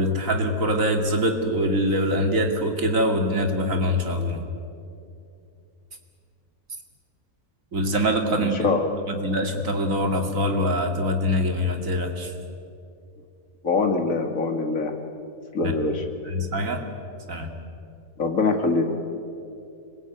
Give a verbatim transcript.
اتحاد الكرة ده يتظبط وال- والأندية تفوق كده والدنيا تبقى حلوة إن شاء الله. والزمالك ان قادم شاء الله. ما تقلقش بتاخد دوري الأبطال وهتبقى الدنيا جميلة ما تقلقش. بعون الله، بعون الله. تسلم يا باشا. عايز حاجة؟ سلام. ربنا يخليك.